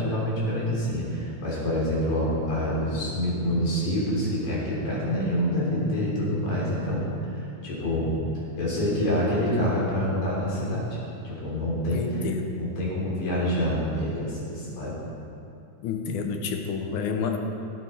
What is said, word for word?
totalmente vai acontecer. Mas, por exemplo, ah, os mi municípios que tem aqui perto nenhum deve ter e tudo mais, então, tipo, eu sei que aquele carro é pra andar na cidade, tipo, não tem Ente- não tem como viajar nele, assim, sabe. Entendo, tipo, é uma